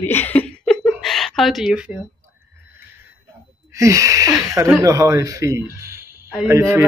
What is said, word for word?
How do you feel? I don't know how I feel. Are you I nervous?